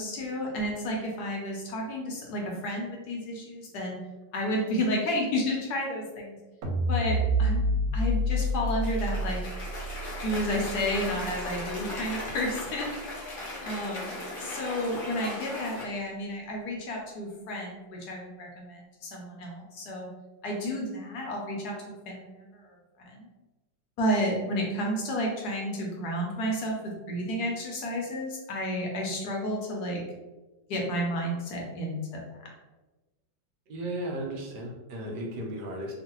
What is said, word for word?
to, and it's like if I was talking to s like a friend with these issues, then I would be like, "Hey, you should try those things." But I'm I just fall under that, like, do as I say, not as I do kind of person. Um, so when I get that way, I mean, I, I reach out to a friend, which I would recommend to someone else. So I do that. I'll reach out to a family member or a friend. But when it comes to like trying to ground myself with breathing exercises, I I struggle to like get my mindset into that. Yeah, yeah, I understand, and it can be hard,